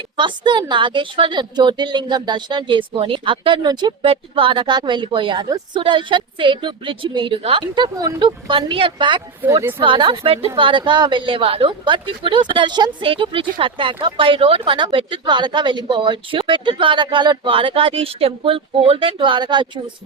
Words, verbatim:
First Nageswara జ్యోతిర్లింగం దర్శనం చేసుకొని అక్కడి నుంచి బెట్ ద్వారకాకు వెళ్ళిపోయారు సుదర్శన్ సేతు బ్రిడ్జ్ మీదుగా. ఇంతకు ముందు వన్ ఇయర్ బ్యాక్ బోట్ ద్వారా బెట్ ద్వారకా వెళ్ళేవారు. బట్ ఇప్పుడు Sudarshan Setu bridge కట్టాక by road మనం బెట్ ద్వారకా వెళ్ళిపోవచ్చు. Bet ద్వారకాలో Dwarkadhish temple, golden Dwaraka చూసి